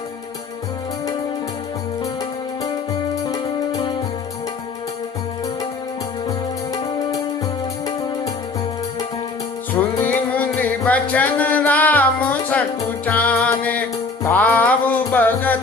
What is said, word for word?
सुनी मुनि बचन राम सकुचाने भाव भगत